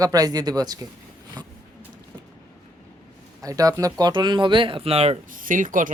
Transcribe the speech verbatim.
Price দিয়ে দেবো আজকে। এটা আপনার কটন হবে, আপনার সিল্ক কটন।